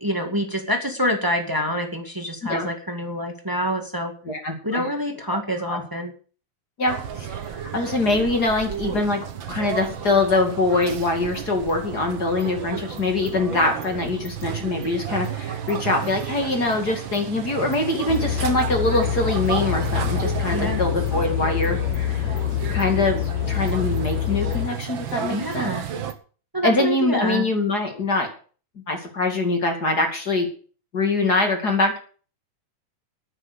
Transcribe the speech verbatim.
you know, we just that just sort of died down. I think she just has, Yeah. like, her new life now, so Yeah, we don't like really talk as often. Yeah. I was gonna say maybe, you know, like, even, like, kinda to fill the void while you're still working on building new friendships, maybe even that friend that you just mentioned, maybe just kinda reach out and be like, "Hey, you know, just thinking of you," or maybe even just send, like, a little silly meme or something, just kinda Yeah. fill the void while you're kind of trying to make new connections, if that makes sense. Yeah. No, And that's an then you I mean, idea. you might not might surprise you and you guys might actually reunite or come back